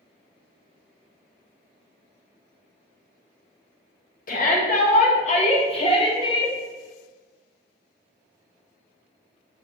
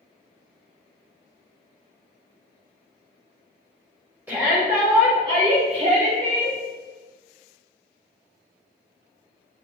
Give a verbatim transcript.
Ten dollars? Are you kidding me?